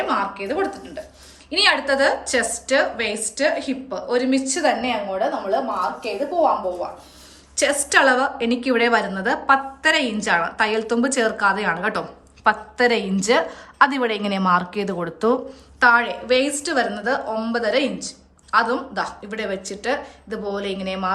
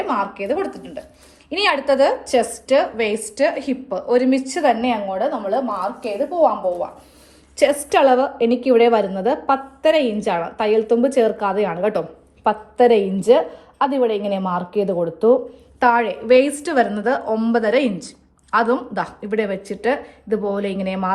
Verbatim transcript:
Mark ചെയ്ത് കൊടുത്തിട്ടുണ്ട്. ഇനി അടുത്തത് ചെസ്റ്റ്, വേസ്റ്റ്, ഹിപ്പ് ഒരുമിച്ച് തന്നെ അങ്ങോട്ട് നമ്മൾ മാർക്ക് ചെയ്ത് പോകാൻ പോവാം. ചെസ്റ്റ് അളവ് എനിക്കിവിടെ വരുന്നത് പത്തര ഇഞ്ചാണ്, തയ്യൽ തുമ്പ് ചേർക്കാതെയാണ് കേട്ടോ. പത്തര ഇഞ്ച് അതിവിടെ ഇങ്ങനെ മാർക്ക് ചെയ്ത് കൊടുത്തു. താഴെ വേസ്റ്റ് വരുന്നത് ഒമ്പതര ഇഞ്ച്, അതും ദാ ഇവിടെ വെച്ചിട്ട് ഇതുപോലെ ഇങ്ങനെ